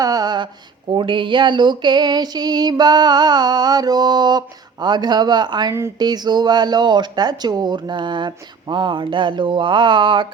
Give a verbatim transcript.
ಕುಡಿಯಲು ಕೇಶಿ ಬಾರೋ ಅಘವ ಅಂಟಿಸುವ ಲೋಷ್ಟ ಚೂರ್ಣ ಮಾಡಲು ಆ